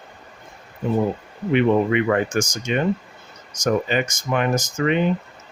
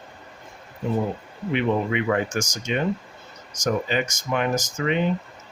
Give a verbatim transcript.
And we'll, we will rewrite this again. So x minus three